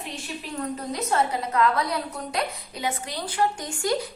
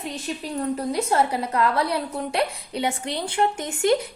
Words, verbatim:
Free shipping ఉంటుంది. So ఎవరికైనా కావాలి అనుకుంటే ఇలా స్క్రీన్ షాట్ తీసి